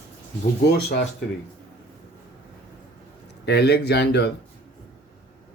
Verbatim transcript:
ભૂગોળશાસ્ત્રી Alexander